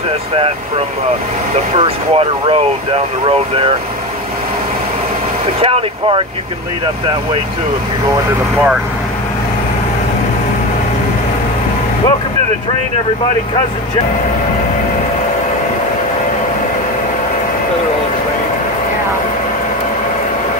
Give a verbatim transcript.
Access that from uh, the first water road down the road there. The county park, you can lead up that way too if you go into the park. Welcome to the train, everybody. Cousin Jeff. Another old train. Yeah.